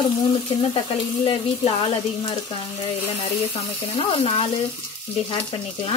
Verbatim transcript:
ஒரு மூணு சின்ன தக்காளி, இல்லை வீட்டில் ஆள் அதிகமாக இருக்காங்க, இல்லை நிறைய சமைக்கணும்னா ஒரு நாலு இப்படி ஆட் பண்ணிக்கலாம்.